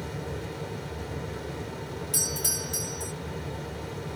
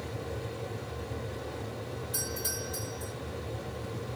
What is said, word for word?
(no speech)